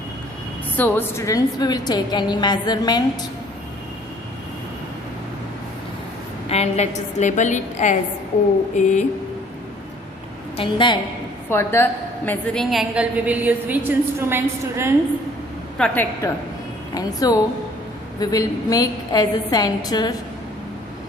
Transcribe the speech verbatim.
So students, we will take any measurement and let us label it as O A, and then for the measuring angle we will use which instrument, students? Protractor. And so we will make as a center